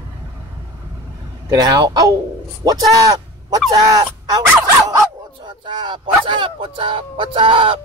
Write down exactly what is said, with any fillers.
Gonna howl. Oh, what's up? What's up? Oh, what's up? What's up? What's up? What's up? What's up?